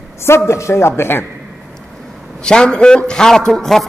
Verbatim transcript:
saddex shay aa baxeen jamcu xaalatu rafci